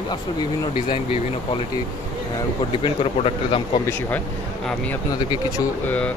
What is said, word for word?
আসলে বিভিন্ন ডিজাইন বিভিন্ন কোয়ালিটি উপর ডিপেন্ড করে প্রোডাক্টের দাম কম বেশি হয়। আমি আপনাদেরকে কিছু